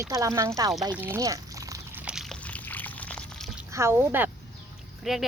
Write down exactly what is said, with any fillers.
กะละมังเก่าใบนี้เนี่ยเขาแบบเรียกได้